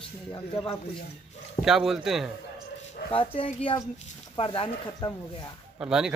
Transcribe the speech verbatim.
नहीं, अब जवाब कुछ नहीं। क्या बोलते हैं? कहते हैं कि अब प्रधानी खत्म हो गया। प्रधानी